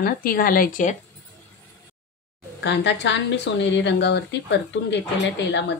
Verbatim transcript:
ती घालायची आहेत. कांदा छान मी सोनेरी रंगावरती परतून घेतलेल्या तेलामध्ये